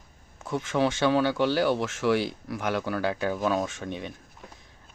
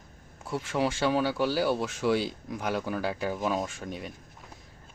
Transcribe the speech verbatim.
খুব সমস্যা মনে করলে অবশ্যই ভালো কোনো ডাক্তারের পরামর্শ নেবেন।